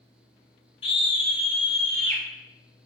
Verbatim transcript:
(no speech)